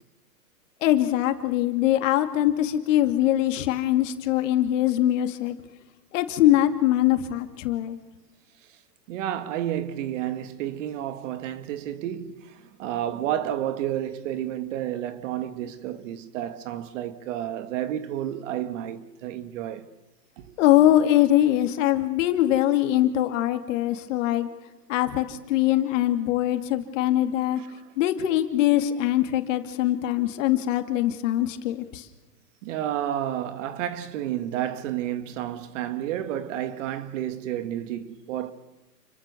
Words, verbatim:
Exactly. The authenticity really shines through in his music. It's not manufactured. Yeah, I agree. And speaking of authenticity, uh, what about your experimental electronic discoveries? That sounds like a rabbit hole I might uh, enjoy. Oh, it is. I've been really into artists like Aphex Twin and Boards of Canada. They create these intricate, sometimes unsettling soundscapes. Yeah, Aphex Twin, that's the name sounds familiar, but I can't place their music. What?